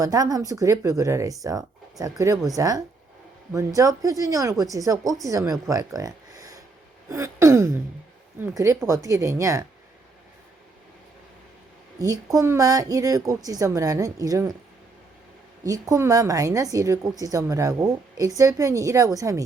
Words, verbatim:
다음 함수 그래프를 그려라 했어. 자, 그려보자. 먼저 표준형을 고치서 꼭지점을 구할 거야. 음, 그래프가 어떻게 되냐? 이, 일을 꼭지점을 하는 이름 이, 마이너스 일을 꼭지점을 하고 엑셀편이 일하고 삼이